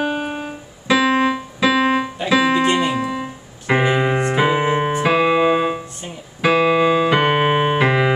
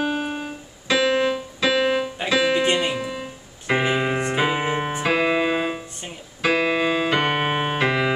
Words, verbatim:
Back to the beginning. Keys, guitar, sing it.